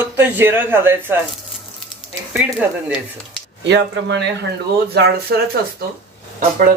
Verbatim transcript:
फक्त जिरं घालायचं आहे आणि पीठ घालून द्यायचं. याप्रमाणे हंडवो जाडसरच असतो. आपण